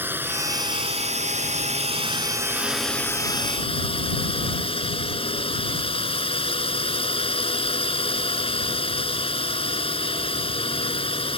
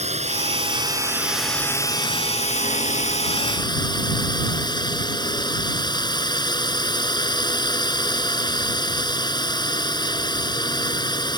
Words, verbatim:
(no speech)